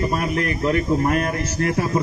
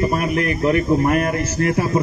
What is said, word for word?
तपाईहरुले गरेको माया र स्नेहता